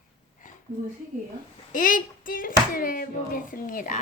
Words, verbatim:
이거 세 개예요? 일 등 수를 해보겠습니다.